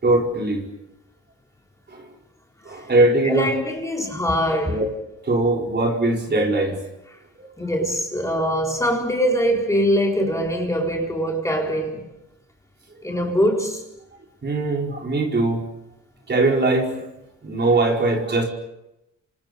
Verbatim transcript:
Totally. Writing is a Writing is hard. so work with deadlines. Yes, uh, some days I feel like running away to a cabin in a woods. Hmm, me too. Cabin life, no Wi-Fi, just